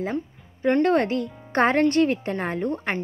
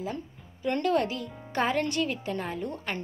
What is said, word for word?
రెండవది కారంజీ విత్తనాలు